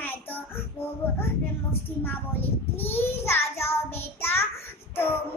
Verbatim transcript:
है तो वो उसकी माँ बोली प्लीज आ जाओ बेटा, तो